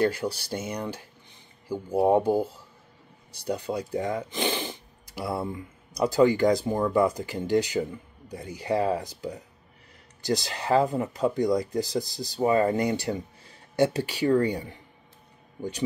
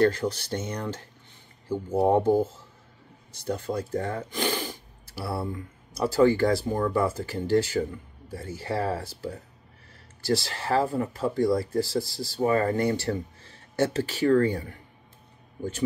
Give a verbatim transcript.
There he'll stand, he'll wobble, stuff like that. Um, I'll tell you guys more about the condition that he has, but just having a puppy like this, that's just why I named him Epicurean, which